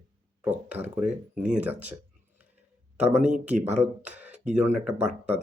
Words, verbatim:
প্রত্যাহার করে নিয়ে যাচ্ছে। তার মানে কি ভারত কী ধরনের একটা বার্তা